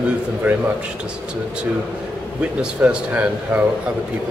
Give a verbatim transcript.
moved them very much to, to, to witness firsthand how other people